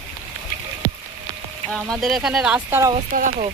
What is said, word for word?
আর আমাদের এখানে রাস্তার অবস্থা দেখো।